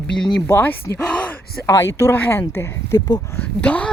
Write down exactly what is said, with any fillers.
Більні басні. А, і турагенти. Типу, да,